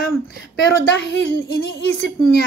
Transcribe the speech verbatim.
Pero dahil iniisip niya